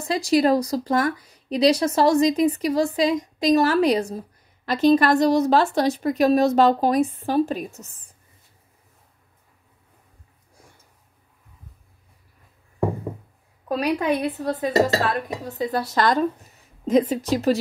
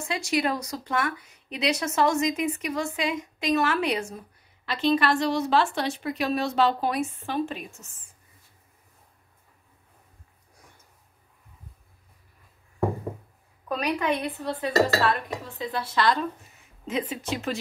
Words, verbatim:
Você tira o suplá e deixa só os itens que você tem lá mesmo. Aqui em casa eu uso bastante porque os meus balcões são pretos. Comenta aí se vocês gostaram, o que vocês acharam desse tipo de